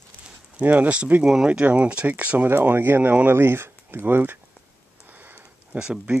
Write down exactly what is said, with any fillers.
Yeah, that's the big one right there. I'm going to take some of that one again. I want to leave to go out. That's a big